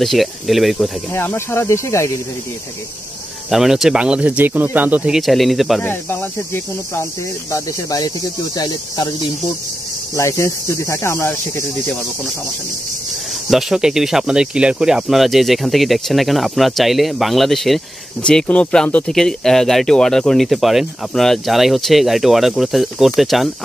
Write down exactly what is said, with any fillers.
দেশে ডেলিভারি করে থাকেন? হ্যাঁ, আমরা সারা দেশে গাড়ি ডেলিভারি দিয়ে থাকি। তার মানে হচ্ছে বাংলাদেশের যে কোনো প্রান্ত থেকে চাইলে নিতে পারবে? হ্যাঁ, বাংলাদেশের যে কোনো প্রান্তে বা দেশের বাইরে থেকে কেউ চাইলে, তার যদি ইম্পোর্ট লাইসেন্স যদি থাকে আমরা সেক্ষেত্রে দিতে পারবো, কোনো সমস্যা নেই। দর্শক, একটি বিষয় আপনাদের ক্লিয়ার করি, আপনারা যে যেখান থেকে দেখছেন না কেন, আপনারা চাইলে বাংলাদেশের যে কোনো প্রান্ত থেকে গাড়িটি অর্ডার করে নিতে পারেন। আপনারা যারাই হচ্ছে গাড়িটি অর্ডার করতে করতে চান